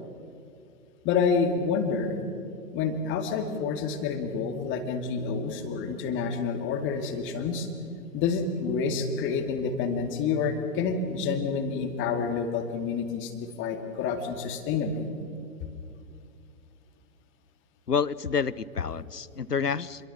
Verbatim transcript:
But I wonder, when outside forces get involved, like N G Os or international organizations, does it risk creating dependency or can it genuinely empower local communities to fight corruption sustainably? Well, it's a delicate balance. International